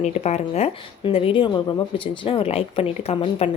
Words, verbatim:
பண்ணிட்டு பாருங்கள். இந்த வீடியோ உங்களுக்கு ரொம்ப பிடிச்சிருந்துச்சுன்னா ஒரு லைக் பண்ணிவிட்டு கமெண்ட் பண்ணுங்கள்.